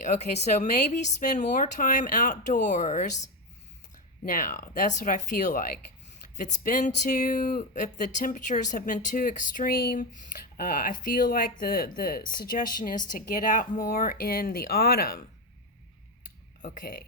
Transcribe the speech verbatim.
Okay, so maybe spend more time outdoors now. That's what I feel like. If it's been too, if the temperatures have been too extreme, uh, I feel like the, the suggestion is to get out more in the autumn. Okay.